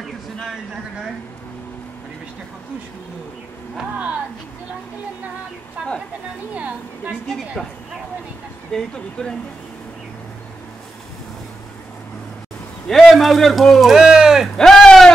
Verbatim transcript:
না এই জায়গাটায় পরিবেশটা কত সুন্দর। হ্যাঁ ডিজেল আঙ্কেলের না পাকাতে না নিয়া কাটতে এই তো ভিতরে আনতে এ মাউরের ফো এ